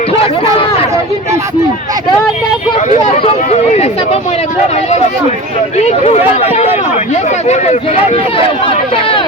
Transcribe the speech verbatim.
Trop tard.